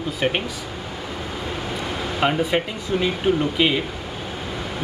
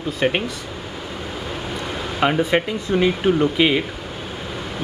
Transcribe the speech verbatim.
to settings. Under settings you need to locate